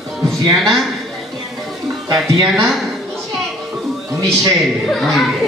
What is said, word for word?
Luciana, Tatiana, Michelle. Michelle. Muy bien.